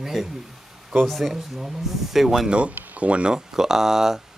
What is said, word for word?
Hey. Go sing. Say one note. Go one note. Go ah.